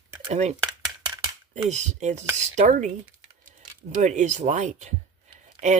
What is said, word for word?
I mean, it's, it's sturdy, but it's light. And